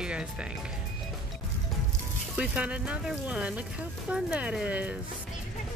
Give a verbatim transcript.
What do you guys think? We found another one. Look how fun that is.